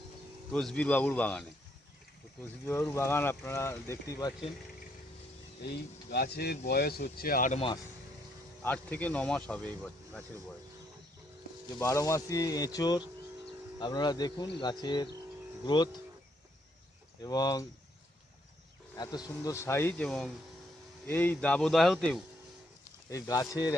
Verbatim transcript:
তসবির বাবুর বাগানে। তো তসবির বাবুর বাগান আপনারা দেখতেই পাচ্ছেন, এই গাছের বয়স হচ্ছে আট মাস, আট থেকে ন মাস হবে এই বছর গাছের বয়স। যে বারো মাসি এঁচড় আপনারা দেখুন গাছের গ্রোথ এবং এত সুন্দর সাইজ, এবং এই দাবদাহেতেও এই গাছের